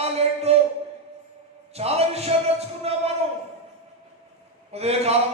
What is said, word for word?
చాలా విషయాలు నేర్చుకున్నాం మనం ఉదయకాలం